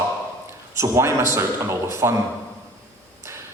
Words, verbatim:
So why miss out on all the fun?